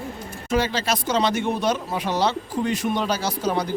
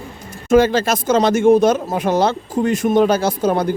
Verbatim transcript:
একটা কাজ করা মাদি কবুতর, মাশাআল্লাহ খুবই সুন্দর একটা কাজ করা মাদি